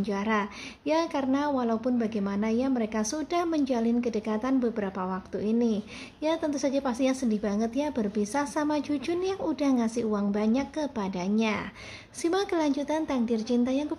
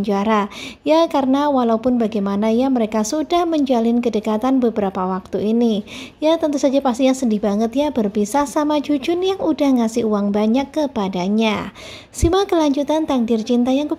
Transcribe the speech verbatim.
penjara. Ya, karena walaupun bagaimana ya mereka sudah menjalin kedekatan beberapa waktu ini. Ya, tentu saja pastinya sedih banget ya berpisah sama Jujun yang udah ngasih uang banyak kepadanya. Simak kelanjutan takdir cinta yang